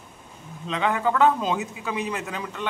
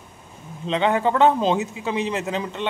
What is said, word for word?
लगा है कपड़ा। मोहित की कमीज में इतने मीटर लगा